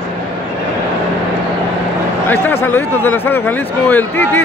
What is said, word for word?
Ahí está, saluditos del Estadio Jalisco, el Titi.